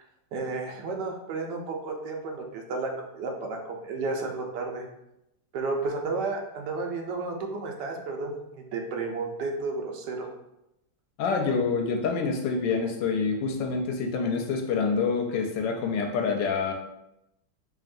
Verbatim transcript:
Eh, bueno, perdiendo un poco de tiempo en lo que está la comida para comer, ya es algo tarde. Pero pues andaba, andaba viendo, bueno, ¿tú cómo estás? Perdón, y te pregunté todo grosero. Ah, yo, yo también estoy bien, estoy justamente, sí, también estoy esperando que esté la comida para allá.